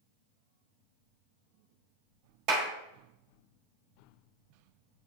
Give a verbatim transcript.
(no speech)